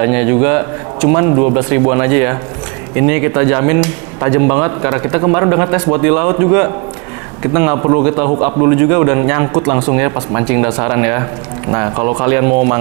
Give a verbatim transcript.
Harganya juga cuman dua belas ribuan aja ya. Ini kita jamin tajam banget karena kita kemarin udah ngetes buat di laut juga. Kita nggak perlu kita hook up dulu juga udah nyangkut langsung ya pas mancing dasaran ya. Nah, kalau kalian mau